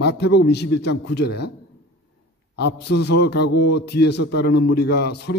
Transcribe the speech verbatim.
마태복음 이십일 장 구 절에 앞서서 가고 뒤에서 따르는 무리가 소리